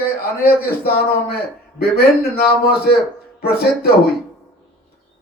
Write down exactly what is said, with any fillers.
अनेक स्थानों में विभिन्न नामों से प्रसिद्ध हुई।